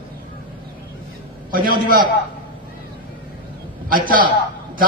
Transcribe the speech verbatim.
Panyao di ba? Acha